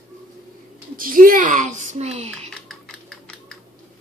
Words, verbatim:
Yes, man.